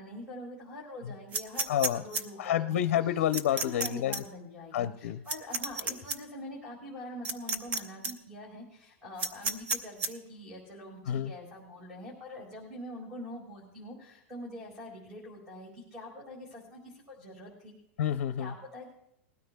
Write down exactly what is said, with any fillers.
नहीं करोगे तो हर रोज़ आएँगे, हर हाँ, रोज़ ऊपर हैब वही नीचे, हैबिट वाली बात हो फिर जाएगी ना परेशान कि बन हाँ जाएगी। जी। और हाँ, इस वज़ह से मैंने काफ़ी बार मतलब उनको मना भी किया है अ, फैमिली के चलते कि अ, चलो ठीक हुँ, है ऐसा बोल रहे हैं, पर जब भी मैं उनको नो बोलती हूँ, तो मुझे ऐसा रिग्रेट होता है कि क्या पता कि सच में किसी को ज़रूरत थी, हुँ, हुँ, हुँ। क्या पता